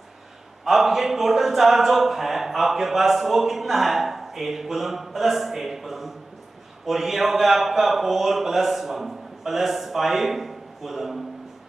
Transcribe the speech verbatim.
अब ये total charge जो है आपके पास वो कितना है, eight coulomb plus eight coulomb, और ये होगा आपका four plus one plus five coulomb.